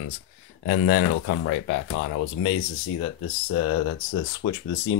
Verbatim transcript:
and then it'll come right back on. I was amazed to see that this uh, that's a switch with the C